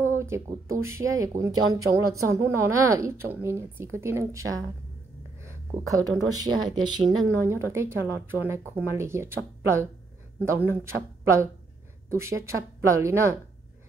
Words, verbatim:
chỉ cũng tu sửa chỉ cũng chọn trồng là chọn lúc nào na ít trồng mình chỉ có tí năng trà cũng khởi trong đó sửa hay thì xin năng nói nhớ đó tới cho lọt chùa này cũng mà lì hiện chấp bờ đầu năng chấp bờ tu sửa chấp bờ đi nè